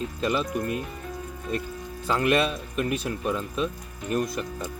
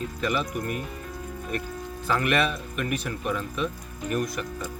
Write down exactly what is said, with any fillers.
त्याला तुम्ही एक चांगल्या कंडिशनपर्यंत नेऊ शकतात.